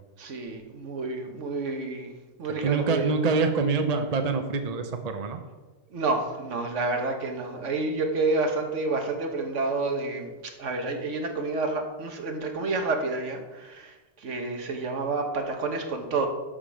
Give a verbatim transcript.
Sí, muy, muy, muy Es que rica nunca, nunca comida. habías comido pa- plátano frito de esa forma, ¿no? No, no, la verdad que no. Ahí yo quedé bastante, bastante prendado de... A ver, hay, hay una comida, ra- entre comillas, rápida ya, que se llamaba patacones con todo.